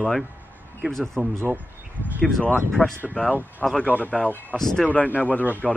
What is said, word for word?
Hello, give us a thumbs up, give us a like, press the bell. Have I got a bell? I still don't know whether I've got it.